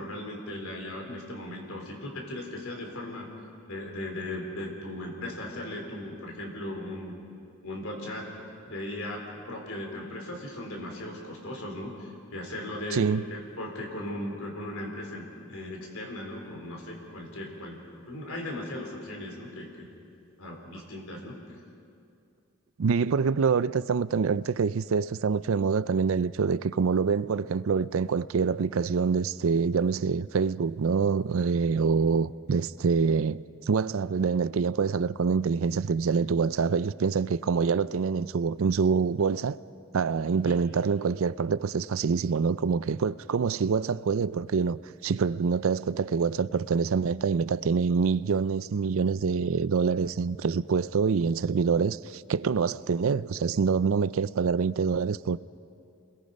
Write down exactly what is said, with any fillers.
realmente la I A en este momento, si tú te quieres que sea de forma de, de, de, de tu empresa, hacerle tu, por ejemplo, un, un bot chat de I A propia de tu empresa, sí son demasiados costosos, ¿no? Y hacerlo de, sí. de porque con, un, con una empresa eh, externa, ¿no? Con, no sé, cualquier, cualquier, hay demasiadas opciones, ¿no? Que, que, ah, distintas, ¿no? Y por ejemplo, ahorita estamos también, ahorita que dijiste esto, está mucho de moda también el hecho de que como lo ven, por ejemplo, ahorita en cualquier aplicación de este, llámese Facebook, ¿no? Eh, o de este WhatsApp, en el que ya puedes hablar con una inteligencia artificial en tu WhatsApp, ellos piensan que como ya lo tienen en su, en su bolsa, a implementarlo en cualquier parte, pues es facilísimo, ¿no? Como que, pues, como si WhatsApp puede, ¿por qué no? Sí, pero no te das cuenta que WhatsApp pertenece a Meta y Meta tiene millones y millones de dólares en presupuesto y en servidores que tú no vas a tener. O sea, si no, no me quieres pagar veinte dólares por